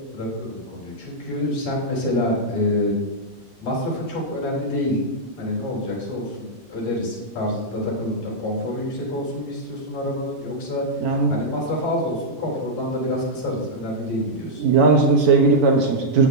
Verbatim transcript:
bırakıyordum konuyu. Çünkü sen mesela e, masrafın çok önemli değil. Hani ne olacaksa olsun, öderiz tarzında takılıp da konforu yüksek olsun mu istiyorsun arabanın, yoksa yani, hani masraf az olsun, konfordan da biraz kısarız, önemli değil diyorsun. Yani şimdi sevgili kardeşim, Türk